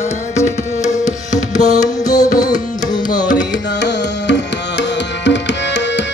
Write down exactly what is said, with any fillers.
বঙ্গবন্ধু মরে না।